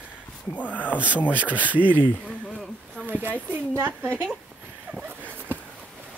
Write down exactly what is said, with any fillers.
Wow, so much graffiti. Mm-hmm. Oh my God, I see nothing.